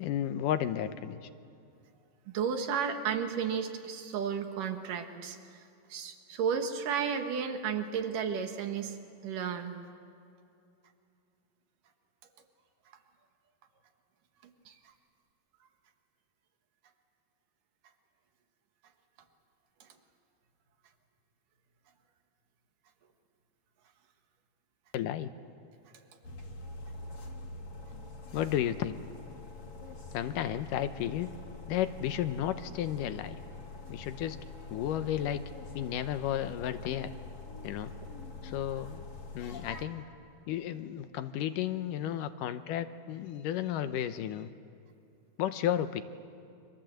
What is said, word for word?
In what in that condition? Those are unfinished soul contracts. S- Souls try again until the lesson is learned. Alive. What do you think? Sometimes I feel that we should not stay in their life. We should just go away like we never were, were there, you know. So mm, I think you um, completing, you know, a contract mm, doesn't always, you know. What's your opinion?